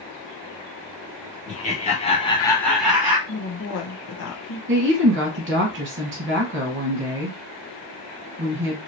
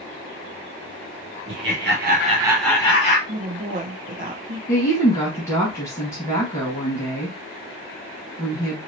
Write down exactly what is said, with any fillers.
Oh boy, without They even got the doctor some tobacco one day when he had